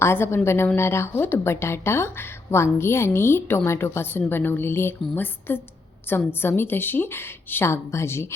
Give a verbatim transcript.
आज आपण बनवणार आहोत बटाटा, वांगी आणि टोमॅटोपासून बनवलेली एक मस्त चमचमीत अशी शाकभाजी।